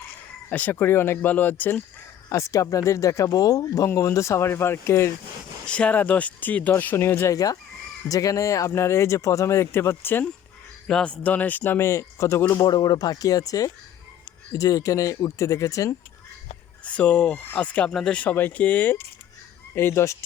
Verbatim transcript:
আশা করি অনেক ভালো আছেন। আজকে আপনাদের দেখাবো বঙ্গবন্ধু সাফারি পার্কের সেরা দশটি দর্শনীয় জায়গা, যেখানে আপনার এই যে প্রথমে দেখতে পাচ্ছেন রাজধনেশ নামে কতগুলো বড় বড় পাখি আছে, যে এখানে উঠতে দেখেছেন। সো আজকে আপনাদের সবাইকে এই দশটি